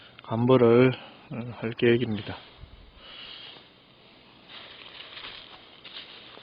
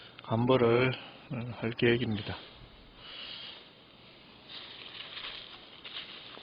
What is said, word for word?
간벌을 할 계획입니다.